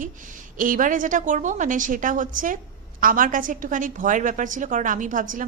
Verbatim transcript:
এইবারে যেটা করব মানে সেটা হচ্ছে আমার কাছে একটুখানি ভয়ের ব্যাপার ছিল, কারণ আমি ভাবছিলাম